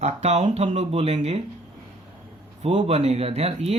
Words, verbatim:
Account हम लोग बोलेंगे वो बनेगा। ध्यान, ये